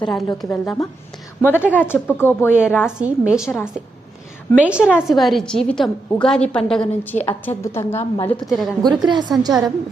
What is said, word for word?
వివరాల్లోకి వెళ్దామా? మొదటగా చెప్పుకోబోయే రాశి మేషరాశి. మేషరాశి వారి జీవితం ఉగాది పండగ నుంచి అత్యద్భుతంగా మలుపు తిరగ గురుగ్రహ సంచారం